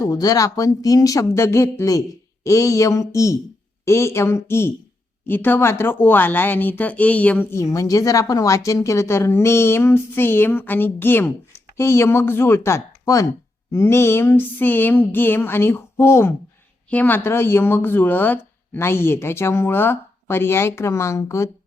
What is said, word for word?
लागतो. जर आपण तीन शब्द घेतले A M E A M E, इथं मात्र ओ आलाय आणि इथं ए एम ई, म्हणजे जर आपण वाचन केलं तर नेम सेम आणि गेम हे यमक जुळतात, पण नेम सेम गेम आणि होम हे मात्र यमक जुळत नाहीये. त्याच्यामुळं पर्याय क्रमांक